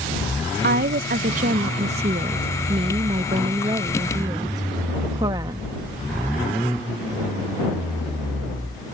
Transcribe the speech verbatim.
I was as a gem concealed, me my burning ray revealed. Horan.